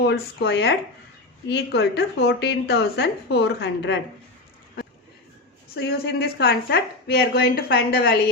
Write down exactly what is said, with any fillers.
whole squared equal to fourteen thousand four hundred. So using this concept, we are going to find the value